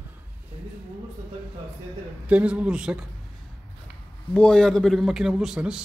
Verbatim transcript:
Temiz bulunursa tabii tavsiye ederim. Temiz bulursak, bu ayarda böyle bir makine bulursanız